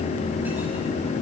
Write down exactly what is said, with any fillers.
(no speech)